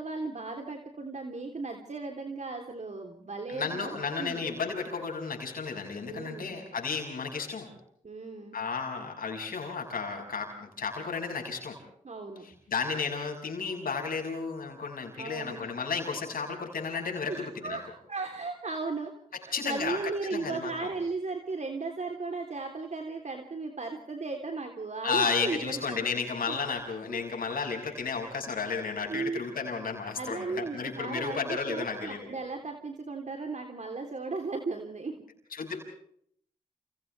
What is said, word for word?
వాళ్ళని బాధ పెట్టకుండా మీకు నచ్చే విధంగా అసలు భలే నన్ను నన్ను నేను ఇబ్బంది పెట్టుకోకూడదు నాకిష్టం లేదండి. ఎందుకనంటే అది మనకిష్టం. హ్మ్. ఆహ్, ఆ విషయం ఆ కా కా చేపల కూరనేది నాకిష్టం. అవును. దాన్ని నేను తిని బాగలేదు అనుకోండి నేను అవును. ఫీలయ్యాననుకోండి, మళ్ళా ఇంకోసారి చేపల కూర తినాలంటేనే విరక్తి పుట్టిద్ది నాకు. అవును. ఖచ్చితంగా. మళ్ళీ మీరు ఖచ్చితంగా అది మాత్రం. ఇంకోసారి ఎళ్ళేసరికి రెండోసారి కూడా చేపల కర్రీ పెడితే మీ పరిస్థితి ఏంటో నాకు ఆ! ఇంక చూసుకోండి. ఆలోచించొచ్చు. నేనింక మళ్ళా నాకు నేనింక మళ్ళా ఆళ్ళింట్లో తినే అవకాశం రాలేదు. నేను అటు ఇటు తిరుగుతానే ఉన్నాను అదే వాస్తవంగా. అండి. మరిప్పుడు ఈసారి అయితే మెరుగుపడ్డారో లేదో నాకు చూడండి తెలీదు. అప్పుడెలా తప్పించుకుంటారో నాకు మళ్ళా చూడాలనుంది. చూద్దురు